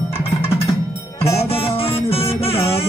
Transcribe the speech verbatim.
(no speech)